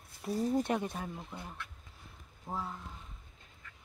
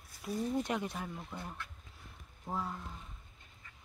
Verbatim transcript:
무지하게 잘 먹어요. 와.